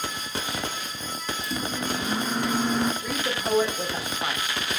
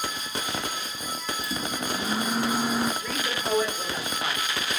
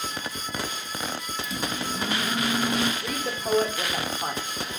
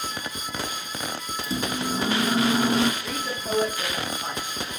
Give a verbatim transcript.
Read the poet with a punch.